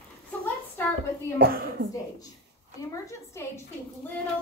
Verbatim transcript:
So let's start with the emergent stage. The emergent stage, think little